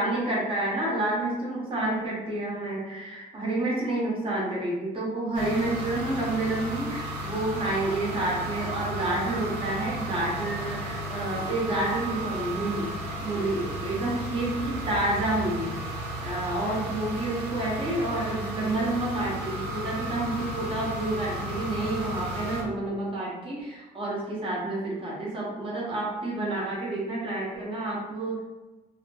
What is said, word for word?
पानी करता है ना, लाल मिर्च तो नुकसान करती है हमें, हरी मिर्च नहीं नुकसान करेगी। तो वो हरी मिर्च जो है लंबी लंबी वो खाएंगे साथ में। और गाजर होता है, गाजर एक गाजर की मूली एकदम खेत की ताज़ा मूली और मूली उसको ऐसे और लंबा लंबा काट के छोटा छोटा हम छोटा मूली काटते हैं नहीं वहाँ पे ना लंबा लंबा काट के और उसके साथ में फिर खाते सब। मतलब आप भी बना के देखना, ट्राई करना, आप